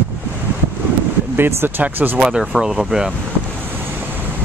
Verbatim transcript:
It beats the Texas weather for a little bit.